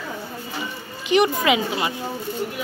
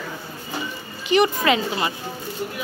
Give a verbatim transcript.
Cute friend তোমার।